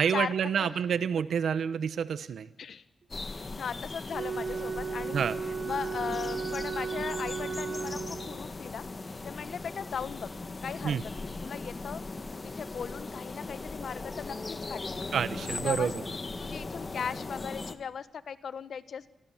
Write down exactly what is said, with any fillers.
चार आई-वडिलांना आपण कधी मोठे झालेलो दिसतच नाही. हां, तसंच झालं माझ्यासोबत आणि हां, मग अ, पण माझ्या आई-वडिलांनी मला खूप हुरूप दिला. ते म्हणले, "बेटा जाऊन बघ, काही हं, हरकत नाही. तुला येतं, तिथे बोलून काही ना काहीतरी मार्ग तर नक्कीच काढशील. काढशील. व्यवस्थित बरोबर. तुझी इथून कॅश वगैरेची व्यवस्था काही करून द्यायची